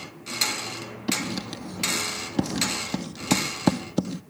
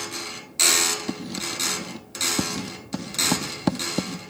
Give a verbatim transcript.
(no speech)